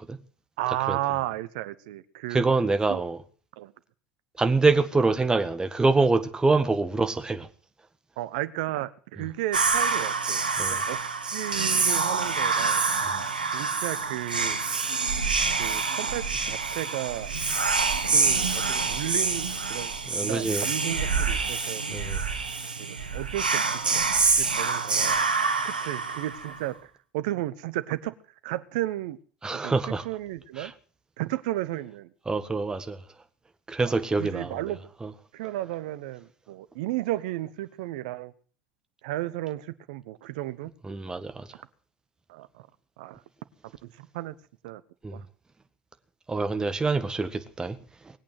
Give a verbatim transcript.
다큐멘터리. 아, 알지, 알지. 그건 그, 내가 어, 반대급부로 생각이 나. 내가 그거 보고 그건 보고 울었어 내가. 어, 아, 그러니까 그게 차이인 것 같아. 그러니까 억지로 하는 거랑 진짜 그, 그 컨텐츠 자체가 그 어떻게 울린 그런 그런 그지. 감동 같은 게 있어서 그 어쩔 수 없이 그게 되는 거라. 그치, 그게 진짜 어떻게 보면 진짜 대척 같은 식품이지만 대척점에 서 있는. 어, 그거 맞아. 그래서 어, 기억이 나. 말로 어. 표현하자면은 뭐 인위적인 슬픔이랑 자연스러운 슬픔 뭐 그 정도? 음, 맞아, 맞아. 아, 아, 아, 그 시판은 진짜 못 봐. 음. 어, 야, 근데 시간이 벌써 이렇게 됐다잉?